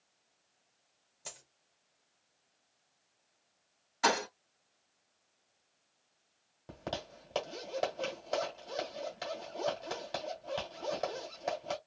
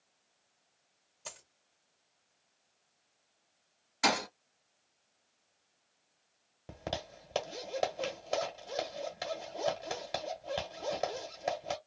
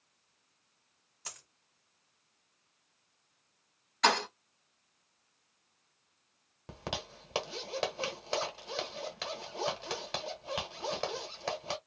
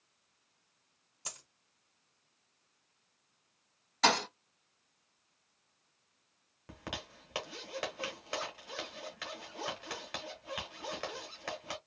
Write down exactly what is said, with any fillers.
(no speech)